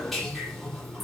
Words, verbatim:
(no speech)